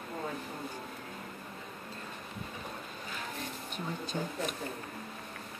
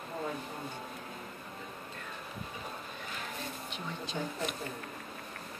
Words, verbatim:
ちょいちょい